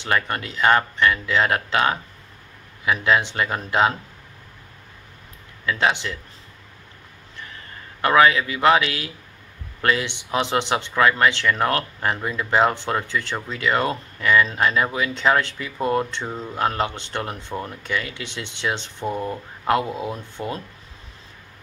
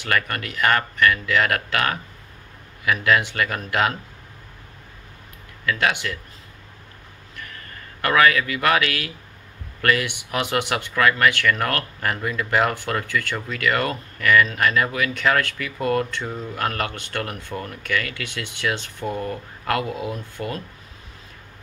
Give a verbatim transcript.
select on the app and their data, and then select on done, and that's it. Alright everybody, please also subscribe my channel and ring the bell for the future video. And I never encourage people to unlock a stolen phone, okay? This is just for our own phone.